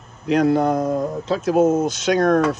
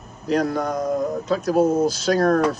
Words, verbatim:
being a collectible singer